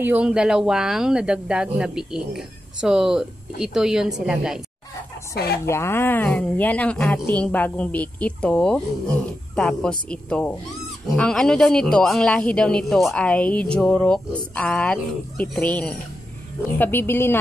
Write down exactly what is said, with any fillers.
yung dalawang nadagdag na biig. So, ito yun sila guys. So, yan. Yan ang ating bagong biig. Ito, tapos ito. Ang ano daw nito, ang lahi daw nito ay Durox at Pitrin. Kabibili na